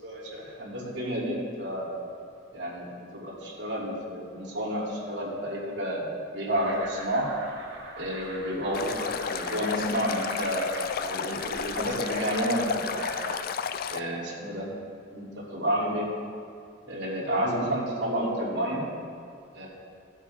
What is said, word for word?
هندسة الكيمياء دي انت يعني بتبقى تشتغل في مصانع، تشتغل في اي حاجة ليها علاقة بالصناعة. إيه، بيبقى وظيفتك جوه مصنع ان انت الهدف الكيميائي عموما. إيه، اسمه ده انت بتبقى عامل ايه؟ إيه، عايز مثلا تطلع منتج معين.